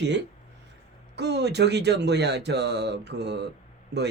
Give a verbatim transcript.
예? 그 저기 저 뭐야 저 그